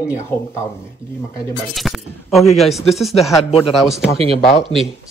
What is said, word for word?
hometown. Jadi makanya dia balik ke sini. Okay guys, this is the headboard that I was talking about nih.